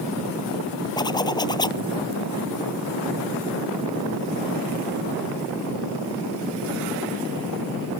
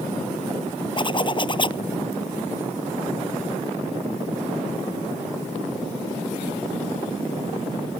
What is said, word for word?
(no speech)